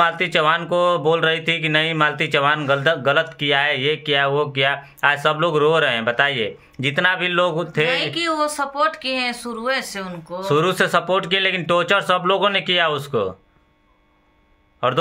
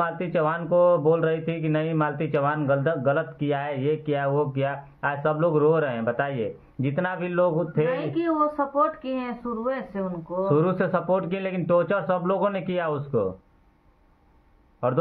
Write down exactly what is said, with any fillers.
मालती चौहान को बोल रही थी कि नहीं मालती चौहान गलत गलत किया है, ये किया वो किया, आज सब लोग रो रहे हैं। बताइए जितना भी लोग थे नहीं कि वो सपोर्ट किए हैं शुरू से, उनको शुरू से सपोर्ट किए, लेकिन टॉर्चर सब लोगों ने किया उसको।